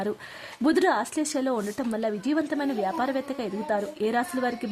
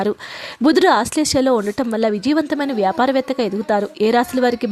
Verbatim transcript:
బుధుడు ఆశ్లేషలో ఉండటం వల్ల విజయవంతమైన వ్యాపారవేత్తగా ఎదుగుతారు. ఏ రాశుల వారికి